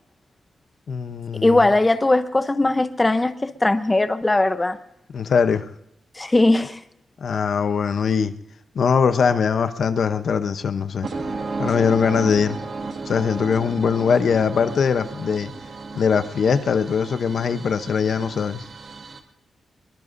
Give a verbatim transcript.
Mm, Igual allá tú ves cosas más extrañas que extranjeros, la verdad. en serio. Sí. Ah, bueno, y no, no, pero sabes, me llama bastante, bastante la atención, no sé. Ahora me dieron ganas de ir. O sea, siento que es un buen lugar y aparte de la, de, de la fiesta, de todo eso que más hay para hacer allá, no sabes.